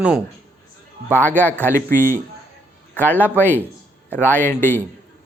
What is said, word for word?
ను బాగా కలిపి కళ్ళపై రాయండి.